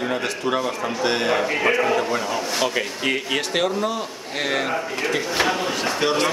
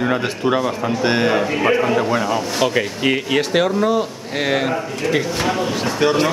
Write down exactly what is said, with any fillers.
Una textura bastante, bastante buena. ¿No? Ok, ¿Y, y este horno? Eh, ¿qué? Pues este horno